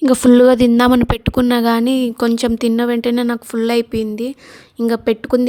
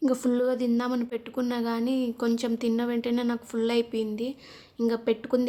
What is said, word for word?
ఇంకా ఫుల్గా తిందామని పెట్టుకున్నా కానీ కొంచెం తిన్న వెంటనే నాకు ఫుల్ అయిపోయింది. ఇంకా పెట్టుకుంది